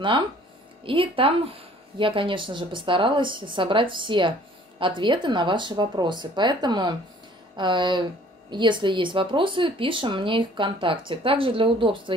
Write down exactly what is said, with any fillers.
И там я, конечно же, постаралась собрать все ответы на ваши вопросы. Поэтому, э, если есть вопросы, пишем мне их ВКонтакте. Также для удобства